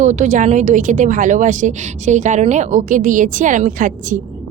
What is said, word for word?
ও তো জানোই দই খেতে ভালোবাসে, সেই কারণে ওকে দিয়েছি আর আমি খাচ্ছি।